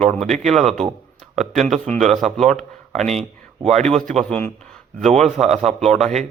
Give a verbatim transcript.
प्लॉटमध्ये केला जातो। अत्यंत सुंदर असा प्लॉट आणि वाडी वस्तीपासून जवळचा असा प्लॉट आहे।